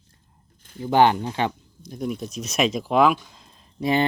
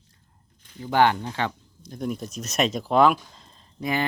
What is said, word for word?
อยู่บ้านนะครับแล้วตัวนี้ก็จิใส่เจ้าของเนี่ย